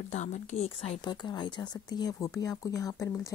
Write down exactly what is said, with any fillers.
दामन की एक साइड पर करवाई जा सकती है, वो भी आपको यहाँ पर मिल जाए।